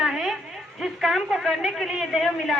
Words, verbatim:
है, जिस काम को करने के लिए देह मिला